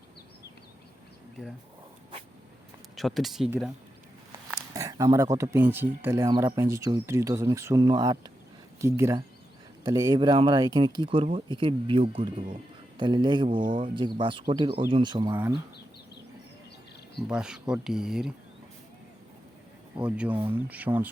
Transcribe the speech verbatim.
গ্রাম ছত্রিশ কিগ্রা। আমরা কত পেয়েছি, তাহলে আমরা পেয়েছি চৌত্রিশ দশমিক শূন্য আট কিগ্রা। তাহলে এবারে আমরা এখানে কি করব, এখানে বিয়োগ করে দেবো। তাহলে লিখব যে বাষ্পটির ওজন সমান, বাষ্পটির ওজন সমান